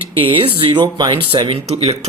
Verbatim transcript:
is zero point seven two electron